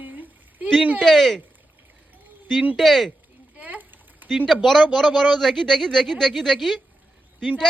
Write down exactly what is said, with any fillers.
তিনটে তিনটে তিনটে বড় বড় বড় দেখি দেখি দেখি দেখি দেখি তিনটে